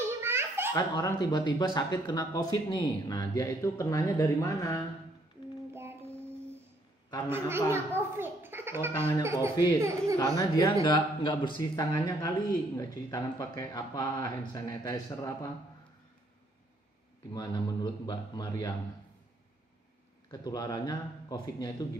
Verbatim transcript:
Kan orang tiba-tiba sakit kena COVID nih. Nah, dia itu kenanya dari mana? Dari karena tangannya apa? COVID. Oh, tangannya COVID. Karena dia nggak nggak bersih tangannya kali, nggak cuci tangan pakai apa, hand sanitizer apa? Gimana menurut Mbak Mariam? Ketularannya COVID-nya itu gimana?